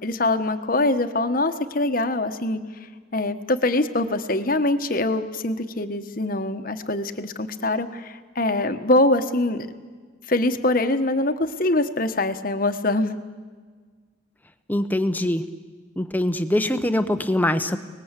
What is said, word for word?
Eles falam alguma coisa, eu falo: "Nossa, que legal, assim, eh, tô feliz por você", e realmente eu sinto que eles não as coisas que eles conquistaram, eh, boa, assim, feliz por eles, mas eu não consigo expressar essa emoção. Entendi, entendi. Deixa eu entender um pouquinho mais so